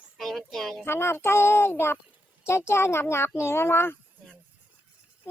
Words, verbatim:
ไก่มันแก่อยู่ขนาดไก่แบบแก่ๆหยาบๆนี่แม่นบ่